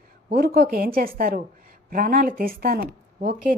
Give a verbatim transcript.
ఊరుకోక ఏం చేస్తారు? ప్రాణాలు తీస్తాను. ఓకే